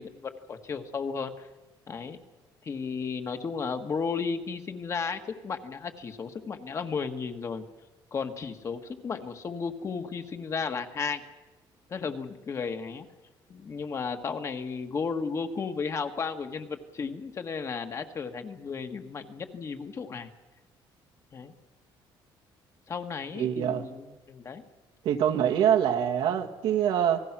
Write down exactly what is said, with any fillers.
vật có chiều sâu hơn. Đấy, thì nói chung là Broly khi sinh ra ấy, sức mạnh đã chỉ số sức mạnh đã là mười nghìn rồi, còn chỉ số sức mạnh của Son Goku khi sinh ra là hai, rất là buồn cười ấy. Nhưng mà sau này Goku với hào quang của nhân vật chính cho nên là đã trở thành người mạnh nhất nhì vũ trụ này. Đấy. Sau này thì, thì đấy thì tôi nghĩ là cái